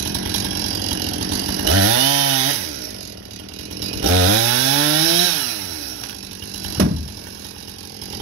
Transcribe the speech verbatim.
(no speech)